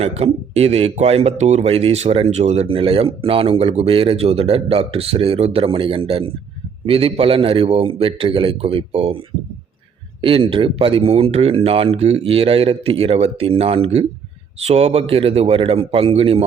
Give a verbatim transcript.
வணக்கம். இது கோயம்புத்தூர் வைத்தீஸ்வரன் ஜோதிட நிலையம். நான் உங்கள் குபேர ஜோதிடர் டாக்டர் ஸ்ரீ ருத்ரமணிகண்டன். விதிப்பலன் அறிவோம், வெற்றிகளை குவிப்போம். இன்று பதிமூன்று நான்கு ஈராயிரத்தி இருபத்தி நான்கு சோபகிருது வருடம் பங்குனி